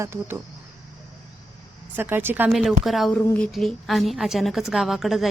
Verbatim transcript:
जात होतो. सकाळची कामे लवकर आवरून घेतली आणि अचानकच गावाकडे